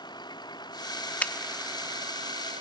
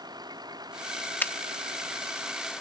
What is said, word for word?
(no speech)